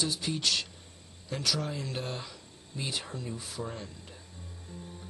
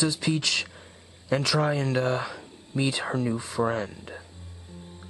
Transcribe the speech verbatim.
Peach and try and uh, meet her new friend.